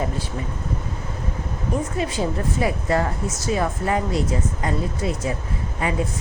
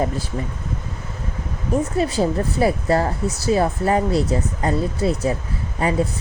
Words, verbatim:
establishment. Inscriptions reflect the history of languages and literature and a